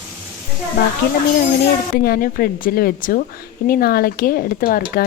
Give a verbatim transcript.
ബാക്കിയുള്ള മീൻ അങ്ങനെ എടുത്ത് ഞാൻ ഫ്രിഡ്ജിൽ വെച്ചു. ഇനി നാളേക്ക് എടുത്ത് വറുക്കാൻ